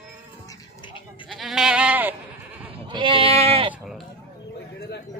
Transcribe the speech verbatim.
No.